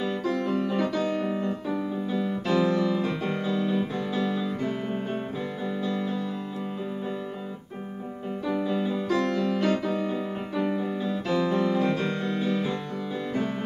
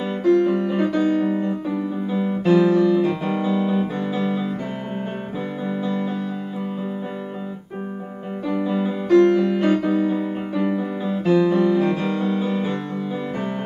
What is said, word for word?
(no speech)